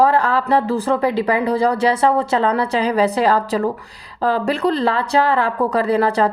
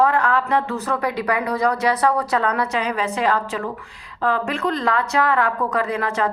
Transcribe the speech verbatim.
और आप ना दूसरों पे डिपेंड हो जाओ, जैसा वो चलाना चाहे वैसे आप चलो, बिल्कुल लाचार आपको कर देना चाहते